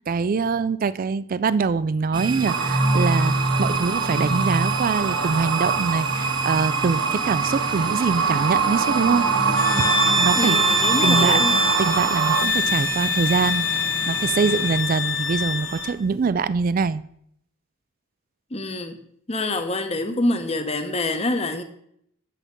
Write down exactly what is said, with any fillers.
Cái, ơ, cái cái cái ban đầu mình nói ấy nhỉ, là mọi thứ phải đánh giá qua là từng hành động này, ờ, từ cái cảm xúc, từ những gì mình cảm nhận ấy chứ, đúng không? Nó phải Ừm, đúng tình bạn rồi. tình bạn là nó cũng phải trải qua thời gian, nó phải xây dựng dần dần thì bây giờ mới có ch những người bạn như thế này. Ừm, nên là quan điểm của mình về bạn bè nó là